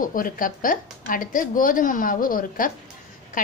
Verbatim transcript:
ஒரு கப்பு, அடுத்து கோதுமை மாவு ஒரு கப்,